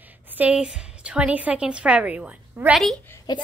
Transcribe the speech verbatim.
stays twenty seconds for everyone. Ready? It's